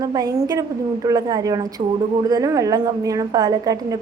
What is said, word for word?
ഭയങ്കര ബുദ്ധിമുട്ടുള്ള കാര്യമാണ്. ചൂട് കൂടുതലും വെള്ളം കമ്മിയാണ് പാലക്കാട്ടിൻ്റെ